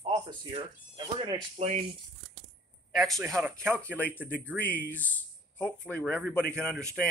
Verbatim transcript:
office here, and we're going to explain actually how to calculate the degrees, hopefully where everybody can understand.